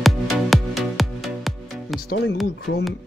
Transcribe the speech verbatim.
Installing Google Chrome